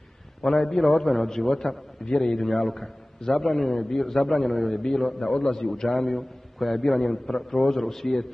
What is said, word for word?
Ona je bila odvojena od života, vjere i dunjaluka. Zabranjeno je bilo, zabranjeno je bilo da odlazi u džamiju koja je bila njen prozor u svijet